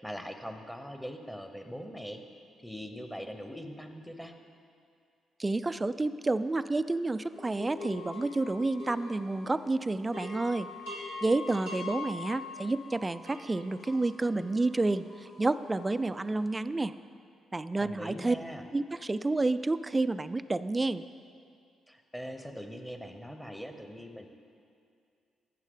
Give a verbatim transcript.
mà lại không có giấy tờ về bố mẹ thì như vậy đã đủ yên tâm chưa ta? Chỉ có sổ tiêm chủng hoặc giấy chứng nhận sức khỏe thì vẫn có chưa đủ yên tâm về nguồn gốc di truyền đâu bạn ơi. Giấy tờ về bố mẹ á, sẽ giúp cho bạn phát hiện được cái nguy cơ bệnh di truyền, nhất là với mèo Anh lông ngắn nè. Bạn nên Đồng hỏi ý thêm nha. với bác sĩ thú y trước khi mà bạn quyết định nha. Ê, sao tự nhiên nghe bạn nói vậy á, tự nhiên mình